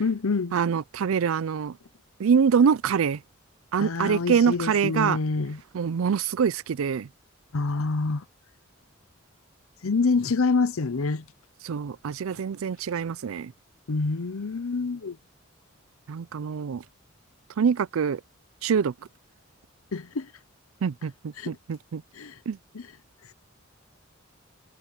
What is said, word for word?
うんうん。あの、食べるあの、ウィンドのカレー。あ、あああ、美味れ系のしいですカレーが、ね。もうものすごい好きで、ああ、全然違いますよね。そう、味が全然違いますね。うーん。なんかもう、とにかく中毒。